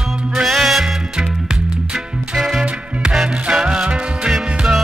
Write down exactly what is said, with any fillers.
(no speech)